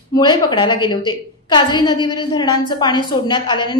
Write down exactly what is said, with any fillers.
मुळे पकडायला गेले होते। काजळी नदीवरील धरणांचं पाणी सोडण्यात आल्याने